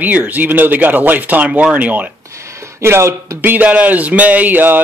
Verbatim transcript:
years, even though they got a lifetime warranty on it. You know, be that as may, uh,